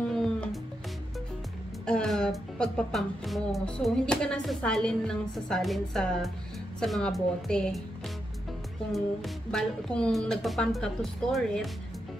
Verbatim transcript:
uh, pagpapump mo. So, hindi ka nasasalin ng sasalin sa sa mga bote. Kung, kung nagpapump ka to store it,